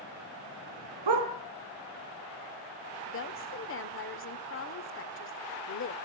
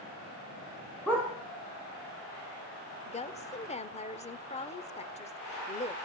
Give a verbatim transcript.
Ghosts and vampires and crawling spectres live